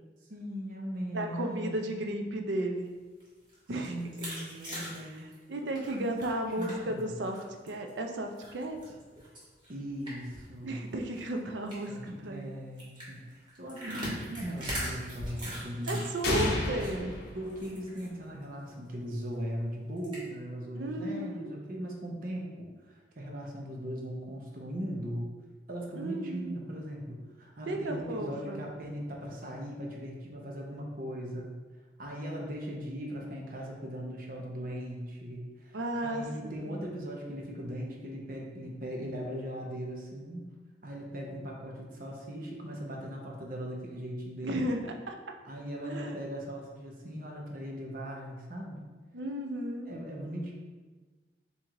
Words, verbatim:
Sim, realmente. Da comida de gripe dele. E tem que cantar a música do Soft Cat. É Soft Cat? Isso. Tem que cantar a música pra ele. É super! Porque eles têm aquela relação que eles ou eram de boa, elas outras né, mas com o tempo que a relação dos dois vão construindo, ela fica bonitinha, por exemplo. Ah, tem um episódio que a Penny tá pra sair, pra divertir, pra fazer alguma coisa. Aí ela deixa de ir pra ficar em casa cuidando do Sheldon doente. Ah, aí sim. Tem outro episódio que ele fica doente, que ele pega, ele pega, ele abre a geladeira assim, aí ele pega um pacote de salsicha e começa a bater na porta dela daquele jeitinho dele. Aí ela pega a salsicha assim, olha pra ele e vai, sabe? Uhum. É, é bonitinho.